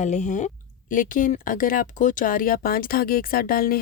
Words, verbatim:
डाले हैं, लेकिन अगर आपको चार या पांच धागे एक साथ डालने हैं